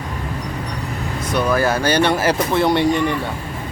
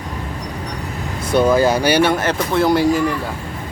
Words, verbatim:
So ayan, ayan ang, ito po yung menu nila.